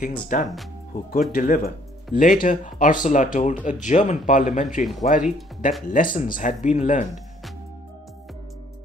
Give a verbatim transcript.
things done, who could deliver. Later, Ursula told a German parliamentary inquiry that lessons had been learned.